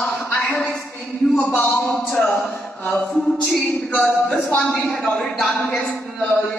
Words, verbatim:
I have explained you about uh, uh, food chain, because this one we had already done. Yes, uh,